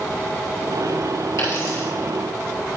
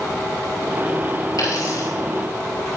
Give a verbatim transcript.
(no speech)